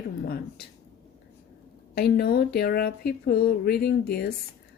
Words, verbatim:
want. I know there are people reading this